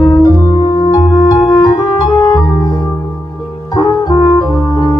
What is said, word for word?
(no speech)